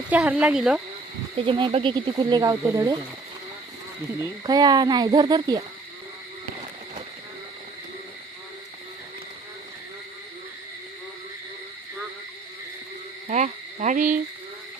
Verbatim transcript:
चारला गेलो त्याच्यामुळे बघे किती कुर्ले गावते धडे खया नाही धर धरती हा भारी